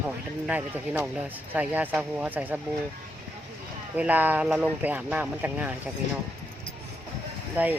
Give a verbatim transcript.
หอยได้เลยตัวพี่น้องเลยใส่ยาสระหัวใส่สบู่เวลาเราลงไปอาบน้ำมันจะง่ายจ้ะพี่น้องได้